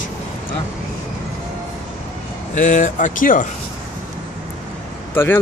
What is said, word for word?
Tá? É, aqui, ó. Tá vendo?